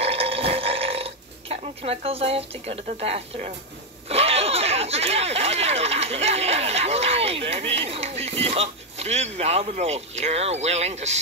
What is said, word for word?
Captain Knuckles, I have to go to the bathroom. Phenomenal. You're willing to